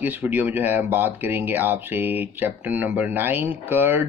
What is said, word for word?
इस वीडियो में जो है हम बात करेंगे आपसे चैप्टर नंबर नाइन कर्ड